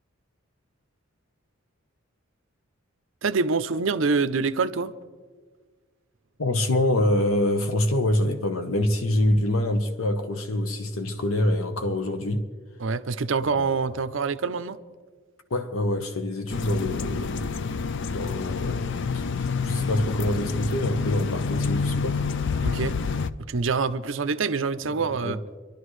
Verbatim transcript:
T'as des bons souvenirs de, de l'école, toi? Franchement, euh, franchement, ouais, j'en ai pas mal. Même si j'ai eu du mal un petit peu à accrocher au système scolaire et encore aujourd'hui. Ouais, parce que t'es encore en- t'es encore à l'école maintenant? Ouais, ouais, ouais, je fais des études dans le, dans, je sais pas trop comment t'expliquer, un peu dans le marketing du sport. Ok. Donc tu me diras un peu plus en détail, mais j'ai envie de savoir, euh, Ouais.